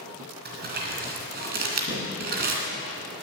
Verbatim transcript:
(no speech)